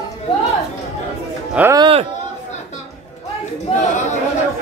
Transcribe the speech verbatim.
Hey!